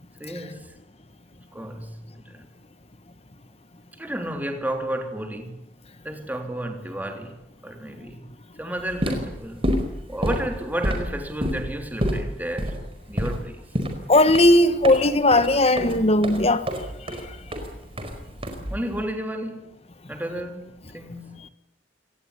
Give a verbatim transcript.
So yes, of course. And, uh, I don't know. We have talked about Holi. Let's talk about Diwali or maybe some other festival. What are what are the festivals that you celebrate there in your place? Only Holi, Diwali, and uh, yeah, Only Holi Diwali, not other things.